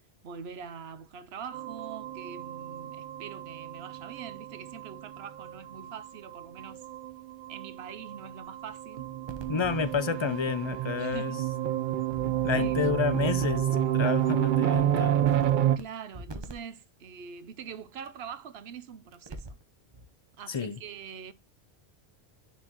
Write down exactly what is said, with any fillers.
volver a buscar trabajo, que mm, espero que me vaya bien. Viste que siempre buscar trabajo no es muy fácil, o por lo menos en mi país no es lo más fácil. No, me pasa también, acá es... la gente dura meses sin trabajo. No claro, entonces, eh, viste que buscar trabajo también es un proceso. Así sí. que